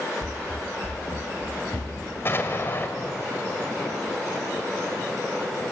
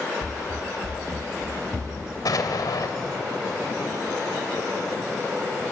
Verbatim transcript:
(no speech)